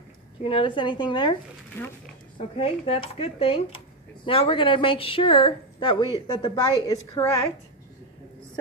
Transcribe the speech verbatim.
Do you notice anything there? No. Okay, that's a good thing. Now we're going to make sure that we that the bite is correct.